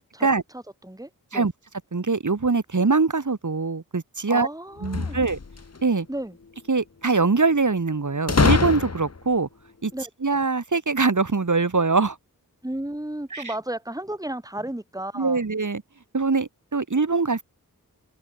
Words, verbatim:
잘 못 그러니까 찾았던 게? 잘 못 네. 찾았던 게 요번에 대만 가서도 그 아. 지하를 예 네. 이렇게 다 연결되어 있는 거예요. 일본도 그렇고 이 네. 지하 세계가 너무 넓어요. 음 또 맞아요. 약간 한국이랑 다르니까. 네네. 요번에 또 일본 갔